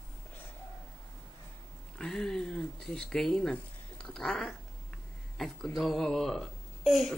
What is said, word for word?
Ah, vocês caíram. Ah, aí ficou dó.